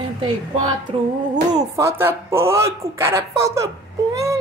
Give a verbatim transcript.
quarenta e quatro, uhul, falta pouco, cara, falta pouco.